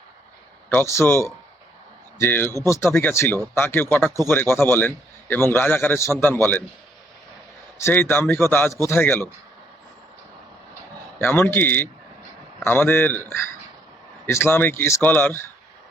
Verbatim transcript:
Talk show যে উপস্থাপিকা ছিল তাকেও কটাক্ষ করে কথা বলেন এবং রাজাকারের সন্তান বলেন। সেই দাম্ভিকতা আজ কোথায় গেল? এমনকি আমাদের ইসলামিক স্কলার